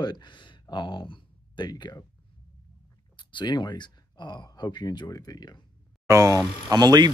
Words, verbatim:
But um, there you go. So anyways, uh, hope you enjoyed the video. Um, I'm gonna leave